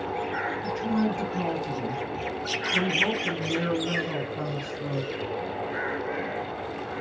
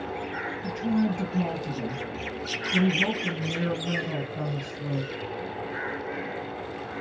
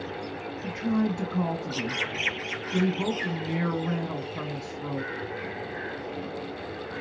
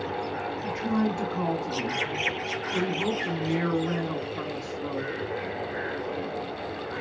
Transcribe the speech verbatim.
I tried to call police, but he broke the mirror window from his throat.